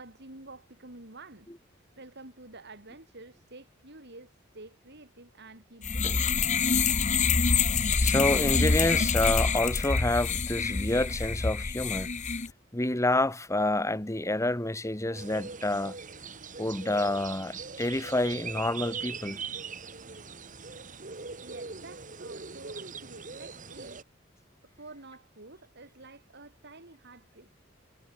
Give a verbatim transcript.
dreaming of becoming one. Welcome to the adventure. Stay curious, stay creative, and keep dreaming. So, engineers uh, also have this weird sense of humor. We laugh uh, at the error messages that uh, would uh, terrify normal people. Yes, that's uh, so accurate. Like four, four not four is like a tiny heartbreak.